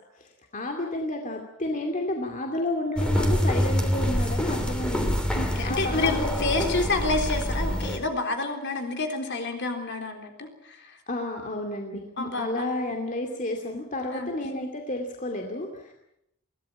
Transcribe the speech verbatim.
ఆ విధంగా కాదు. తినేంటంటే బాధలో ఉండడం వల్ల సైలెంట్‌గా ఉన్నాడని అర్థమైంది. ఓకే. అంటే మీరు ఫేస్ చూసి అనలైజ్ చేసారా? ఓకే. ఏదో బాధలో ఉన్నాడు అందుకే తను సైలెంట్‌గా ఉన్నాడు అన్నట్టు. ఆ! అవునండి. అలా అబ్బబ్బా! అనలైజ్ చేశాను. తర్వాత ఆ! నేనైతే తెలుసుకోలేదు.